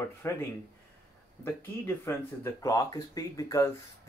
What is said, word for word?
For threading, the key difference is the clock speed, because